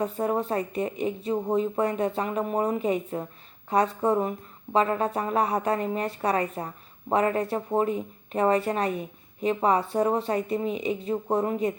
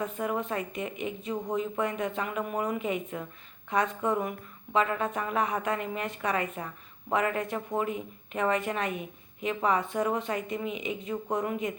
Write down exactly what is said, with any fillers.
सर्व साहित्य एकजीव होईपर्यंत चांगलं मळून घ्यायचं. खास करून बटाटा चांगला हाताने मॅश करायचा. बटाट्याच्या फोडी ठेवायच्या नाही. हे पहा, सर्व साहित्य मी एकजीव करून घेतलं.